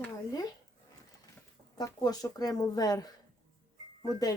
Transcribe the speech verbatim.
Далі також окремо верх модель